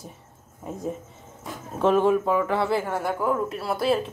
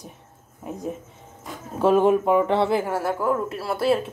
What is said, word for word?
এই যে গোল গোল পরোটা হবে, এখানে দেখো রুটির মতোই আর কি